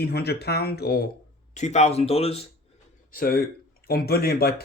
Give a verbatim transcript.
one hundred pounds or two thousand dollars. So on Bullion, by